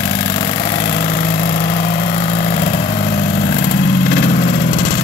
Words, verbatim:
(no speech)